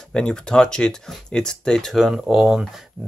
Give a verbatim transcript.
when you touch it, it's they turn on